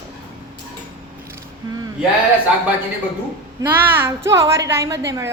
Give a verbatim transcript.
હમ યાર શાકભાજી ને બધું ના જો હવારે ટાઈમ જ નહીં મળ્યો